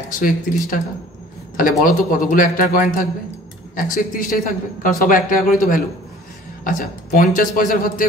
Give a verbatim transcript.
একশো একত্রিশ টাকা। তাহলে বলো তো কতগুলো এক টাকার কয়েন থাকবে? একশো একত্রিশটাই থাকবে, কারণ সবাই এক টাকা করেই তো ভ্যালু। আচ্ছা, পঞ্চাশ পয়সার ঘর থেকে